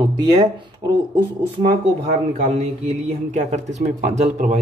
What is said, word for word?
होती है और उस उष्मा को बाहर निकालने के लिए हम क्या करते हैं, इसमें जल प्रवाहित